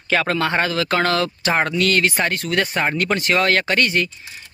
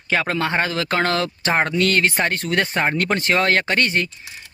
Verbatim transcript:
કે આપણે મહારાજ વૈકણ ઝાડની એવી સારી સુવિધા ઝાડની પણ સેવા અહીંયા કરી છે